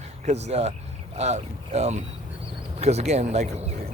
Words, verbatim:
because uh, uh, um, because again, like